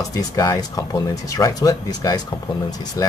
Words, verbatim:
This guy's component is rightward, this guy's component is left.